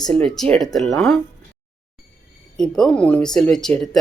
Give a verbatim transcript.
Whistle வச்சு எடுத்துடலாம். இப்போ மூணு விசில் வச்சு எடுத்து